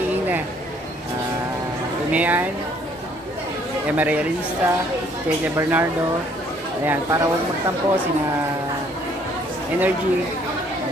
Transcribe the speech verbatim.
nè, uh, Imean, Emma Realista, K J Bernardo. Ayan, para huwag magtampo, sina Energy,